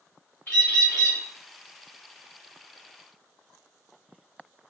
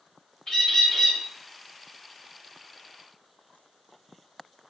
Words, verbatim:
(no speech)